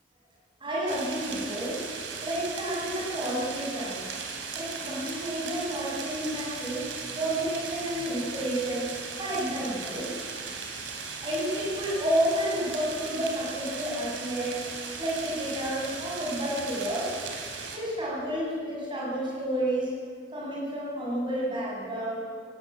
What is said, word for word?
I agree with this. Let's start with positive one. If some major policy factors, population and inflation, for example, young people often report to the supported athletes, cricketers, or football players. They struggle, they struggle stories coming from humble background